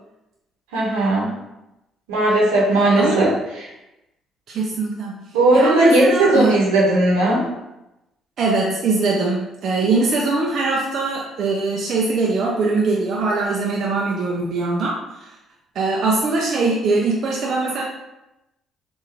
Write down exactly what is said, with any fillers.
Hı hı. Maalesef, maalesef. Kesinlikle. Bu Ya, arada yeni mesela sezonu izledin mi? Evet, izledim. Eee, yeni sezonun her hafta, eee, şeysi geliyor, bölümü geliyor. Hâlâ izlemeye devam ediyorum bir yandan. Eee, aslında şey, eee, ilk başta ben mesela